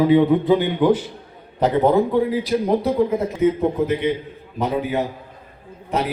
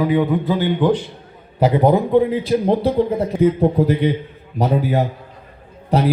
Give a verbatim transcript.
মাননীয় রুদ্রনীল ঘোষ তাকে বরণ করে নিচ্ছেন মধ্য কলকাতা ক্লাবের পক্ষ থেকে মাননীয়া